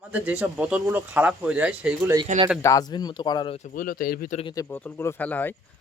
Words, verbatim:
আমাদের যেসব বোতলগুলো খারাপ হয়ে যায় সেইগুলো এইখানে একটা ডাস্টবিন মতো করা রয়েছে, বুঝলো তো? এর ভিতরে কিন্তু বোতলগুলো ফেলা হয়।